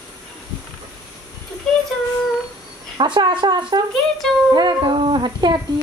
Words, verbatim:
আসো আসো আসো, হাঁটি হাঁটি।